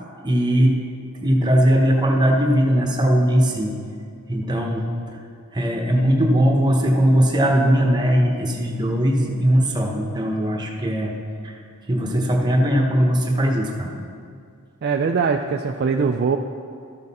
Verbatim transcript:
e e trazer ali a qualidade de vida, né, saúde em si. Então, é é muito bom você quando você alinha, né, esses dois em um só. Então eu acho que é que você só tem a ganhar quando você faz isso, cara. É verdade, porque assim, eu falei do voo.